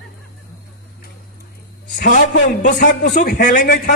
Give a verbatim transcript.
साफों Basak बुसुक हेलेंगै